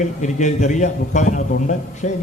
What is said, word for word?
എനിക്ക് ചെറിയ ദുഃഖം അതിനകത്തുണ്ട്. പക്ഷേ